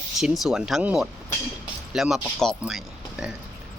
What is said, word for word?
ชิ้นส่วนทั้งหมดแล้วมาประกอบใหม่นะ